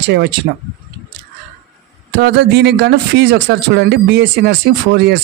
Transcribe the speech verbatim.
చేయవచ్చును. తర్వాత దీనికి గాను ఫీజు ఒకసారి చూడండి. BSc nursing four years